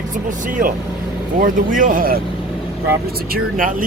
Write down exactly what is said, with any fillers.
Flexible seal for the wheel hub. Proper, secure, not leaking.